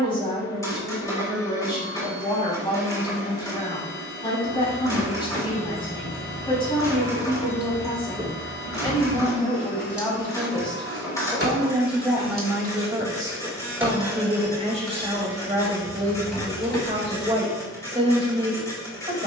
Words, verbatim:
Ozai wrote it with the reverberation of water falling into the empty ground, like to that hum which the Edomites make. But tell me of the people who are passing. If any want noteworthy, thou be toldest, for only unto that my mind reverts. One who with an azure sallet rather blazing and a little cross of white, said unto me, "What